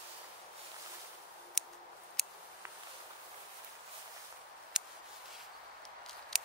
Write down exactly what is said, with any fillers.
(no speech)